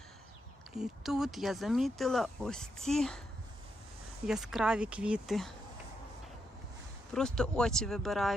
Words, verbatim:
І тут я замітила ось ці яскраві квіти. Просто очі вибирають.